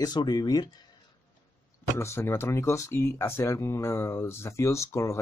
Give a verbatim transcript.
es sobrevivir los animatrónicos y hacer algunos desafíos con los